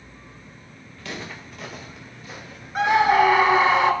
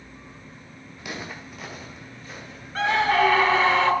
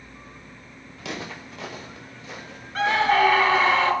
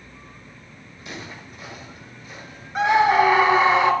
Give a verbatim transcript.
(no speech)